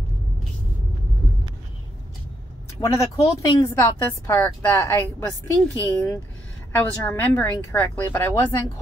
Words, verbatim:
One of the cool things about this park that I was thinking I was remembering correctly, but I wasn't